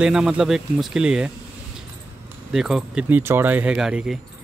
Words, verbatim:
देना मतलब एक मुश्किल ही है। देखो कितनी चौड़ाई है गाड़ी की।